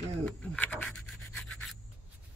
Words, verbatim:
Cute.